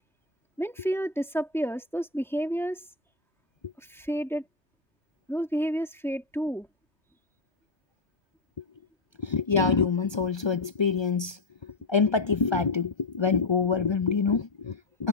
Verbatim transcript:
When fear disappears, those behaviors faded those behaviors fade too. Yeah, humans also experience empathy fatigue when overwhelmed, you know.